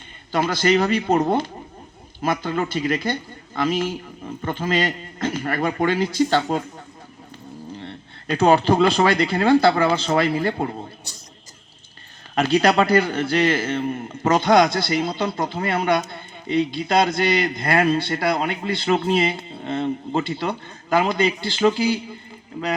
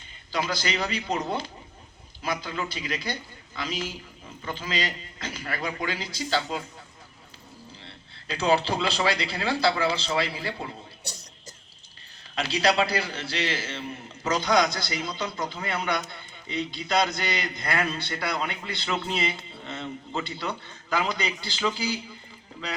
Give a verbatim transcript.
তো আমরা সেইভাবেই পড়ব, মাত্রাগুলো ঠিক রেখে। আমি প্রথমে একবার পড়ে নিচ্ছি, তারপর একটু অর্থগুলো সবাই দেখে নেবেন, তারপর আবার সবাই মিলে পড়ব। আর গীতা পাঠের যে প্রথা আছে সেই মতন প্রথমে আমরা এই গীতার যে ধ্যান, সেটা অনেকগুলি শ্লোক নিয়ে গঠিত। তার মধ্যে একটি শ্লোকই